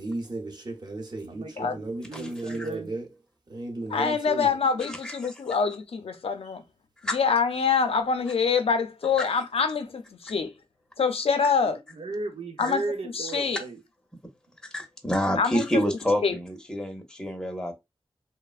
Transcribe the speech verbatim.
These niggas tripping. They say you tripping. Don't be coming to me like that. I ain't doing I ain't never had no beef with you, but you, oh, you keep your son in the room. Yeah, I am. I want to hear everybody's story. I'm, I'm into some shit. So shut up. We heard, we I'm heard into some shit. Nah, Kiki was talking. Shit. She didn't. She didn't realize.